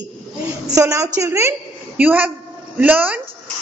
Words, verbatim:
So now children, you have learned